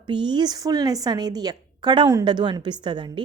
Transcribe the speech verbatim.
Peacefulness అనేది ఎక్కడ ఉండదు అనిపిస్తుందండి.